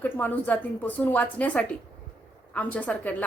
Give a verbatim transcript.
माणूस जातींपासून वाचण्यासाठी आमच्या सरकारला